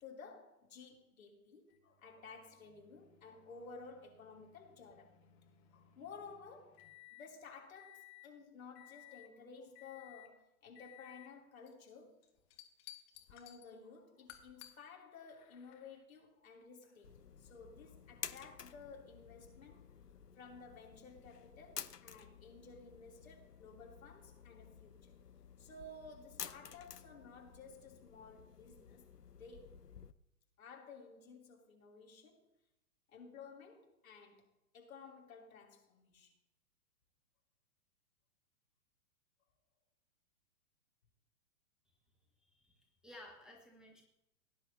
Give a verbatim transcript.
to the G D P and tax revenue and overall economical development. Moreover, the startups is not just encourage the entrepreneurial culture among the youth, it inspires the innovative and risk taking. So this attract the investment from the venture capital and angel investor, global funds and a future. So the startups are not just a small business, they are the engines of innovation, employment and economical transformation. Yeah, as you mentioned.